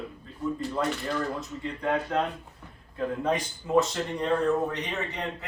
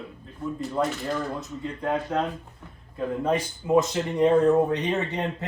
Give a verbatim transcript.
it would be light area once we get that done. Got a nice more sitting area over here again.